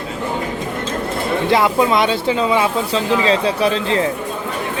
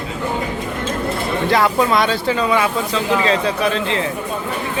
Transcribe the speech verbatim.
म्हणजे आपण महाराष्ट्र आपण समजून घ्यायचा करंजी आहे.